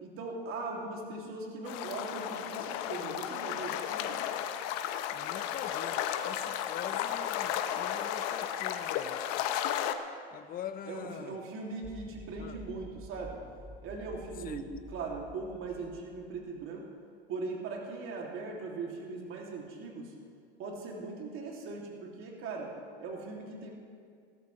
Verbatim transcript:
Então, há algumas pessoas que não gostam de fazer. Não fazer. Agora... É um, é um filme que te prende muito, sabe? Ele é um filme, sim, claro, um pouco mais antigo, em preto e branco, porém, para quem é aberto a ver filmes mais antigos, pode ser muito interessante, porque, cara, é um filme que tem